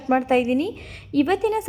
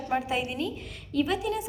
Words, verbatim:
ಮಾಡ್ತಾ ಇದ್ದೀನಿ. ಇವತ್ತಿನ